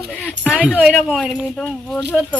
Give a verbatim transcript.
আমি তো ওইরকম কিন্তু বোঝো তো।